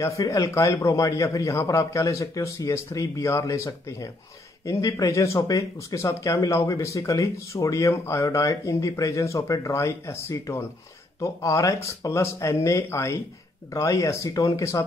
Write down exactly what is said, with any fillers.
या फिर alkyl bromide, या फिर यहाँ पर आप क्या ले सकते हो, C H three B are ले सकते हैं। इन दी प्रेजेंस ऑफ ए, उसके साथ क्या मिलाओगे, basically sodium iodide in the presence of a dry acetone. तो are x plus N A I dry acetone के साथ